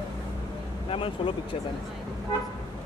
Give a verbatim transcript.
मैं मन solo picture बने